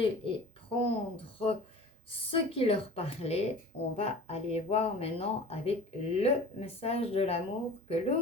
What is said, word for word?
et prendre ce qui leur parlait. On va aller voir maintenant avec le message de l'amour que l'on